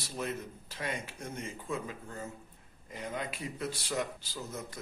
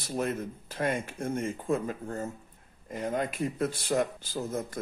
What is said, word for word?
insulated tank in the equipment room, and I keep it set so that the